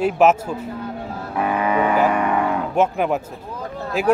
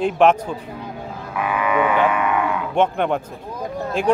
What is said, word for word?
এই বাছুর বকনা বাছুর।